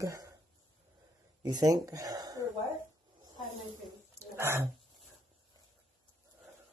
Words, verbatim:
You think? For what? Hide my face.